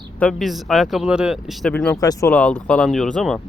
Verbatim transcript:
Tabi biz ayakkabıları işte bilmem kaç sola aldık falan diyoruz ama